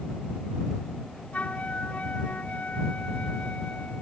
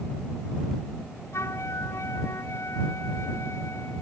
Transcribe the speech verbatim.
(no speech)